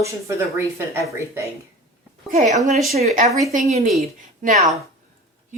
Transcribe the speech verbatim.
lotion for the reef and everything. Okay, I'm going to show you everything you need. Now,